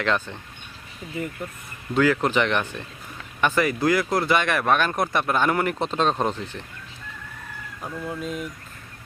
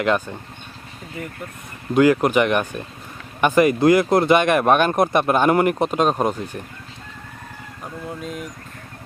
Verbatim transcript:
জায়গা আছে? দুই একর। দুই একর জায়গা আছে। আচ্ছা, এই দুই একর জায়গায় বাগান করতে আপনার আনুমানিক কত টাকা খরচ হয়েছে? আনুমানিক